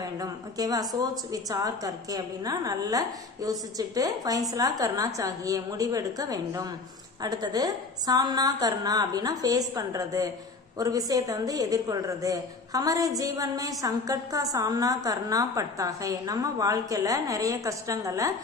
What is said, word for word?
வேண்டும். ஓகேவா? சோச் விசார் கர்க்கே அப்படின்னா நல்லா யோசிச்சுட்டு ஃபைசலா கர்னா சாஹியே முடிவெடுக்க வேண்டும். அடுத்தது சாம்னா கர்னா அப்படின்னா ஃபேஸ் பண்றது, ஒரு விஷயத்தை வந்து எதிர்கொள்றது. ஹமாரே ஜீவன் மே சங்கட் கா சாம்னா கர்னா படதா ஹை, நம்ம வாழ்க்கையில நிறைய கஷ்டங்களை